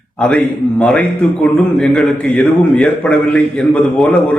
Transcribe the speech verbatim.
அதை மறைத்து கொண்டும் எங்களுக்கு எதுவும் ஏற்படவில்லை என்பது போல ஒரு